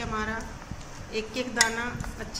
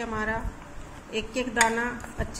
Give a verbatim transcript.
हमारा एक एक दाना अच्छा